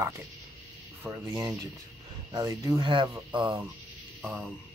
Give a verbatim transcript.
rocket for the engines. Now they do have um, um,